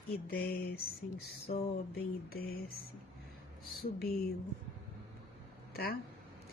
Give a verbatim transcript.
e descem, sobem e descem, subiu, tá?